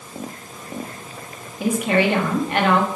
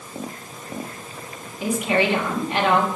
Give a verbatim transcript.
is carried on at all